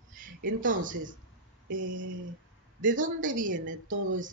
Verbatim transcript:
Entonces, eh, ¿de dónde viene todo ese